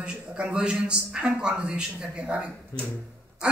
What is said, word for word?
conversions and conversations that we are having. Mm-hmm.